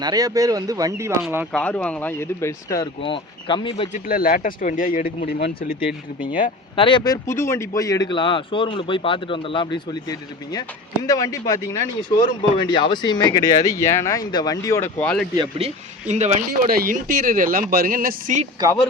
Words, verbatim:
நிறைய பேர் வந்து வண்டி வாங்கலாம், கார் வாங்கலாம், எது பெஸ்ட்டாக இருக்கும், கம்மி பட்ஜெட்டில் லேட்டஸ்ட் வண்டியாக எடுக்க முடியுமான்னு சொல்லி தேடிட்டு இருப்பீங்க. நிறைய பேர் புது வண்டி போய் எடுக்கலாம், ஷோரூமில் போய் பார்த்துட்டு வந்துடலாம் அப்படின்னு சொல்லி தேடிட்டு இருப்பீங்க. இந்த வண்டி பார்த்தீங்கன்னா நீங்கள் ஷோரூம் போக வேண்டிய அவசியமே கிடையாது. ஏன்னா இந்த வண்டியோட குவாலிட்டி அப்படி. இந்த வண்டியோட இன்டீரியர் எல்லாம் பாருங்கள், இன்னும் சீட் கவர்